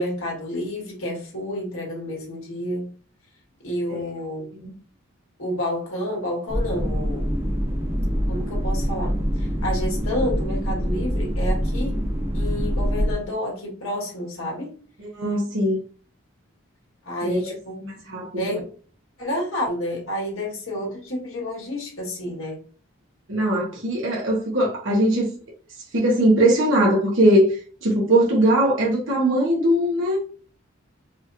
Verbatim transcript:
Mercado Livre, que é full, entrega no mesmo dia. E É, o, o balcão, balcão não, o, como que eu posso falar? A gestão do Mercado Livre é aqui em Governador, aqui próximo, sabe? ah, sim. E aí Aí, deve ser tipo, mais rápido, né? né? Pega rápido, né? Aí deve ser outro tipo de logística, assim, né? Não, aqui é, eu fico, a gente fica assim impressionado, porque, tipo, Portugal é do tamanho do, né?